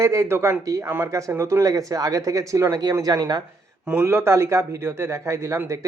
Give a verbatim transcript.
এই দোকানটি আমার কাছে নতুন লেগেছে, আগে থেকে ছিল নাকি আমি জানি না। মূল্য তালিকা ভিডিওতে দেখাই দিলাম, দেখতে